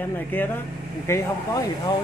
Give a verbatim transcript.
Em này kia đó, khi không có thì thôi.